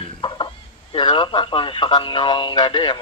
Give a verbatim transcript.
Ya udah Pak, kalau misalkan memang nggak ada ya